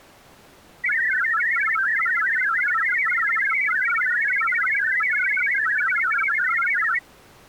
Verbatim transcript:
(no speech)